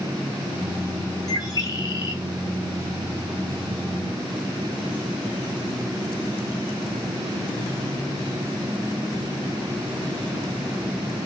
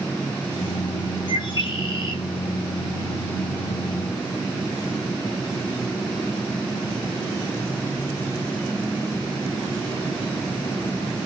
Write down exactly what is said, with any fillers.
(no speech)